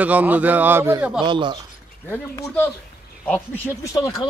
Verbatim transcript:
Kanlı de abi, abi valla. Benim burada altmış yetmiş tane kanal